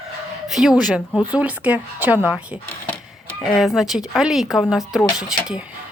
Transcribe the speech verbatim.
Ф'южн, гуцульське чанахи. Е, значить, олійка в нас трошечки